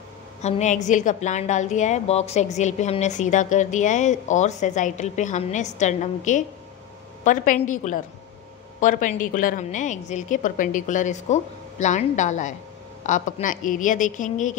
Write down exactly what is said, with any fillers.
हमने एक्सियल का प्लान डाल दिया है, बॉक्स एक्सियल पे हमने सीधा कर दिया है और सेजाइटल पे हमने स्टर्नम के परपेंडिकुलर परपेंडिकुलर हमने एक्सियल के परपेंडिकुलर इसको प्लान डाला है। आप अपना एरिया देखेंगे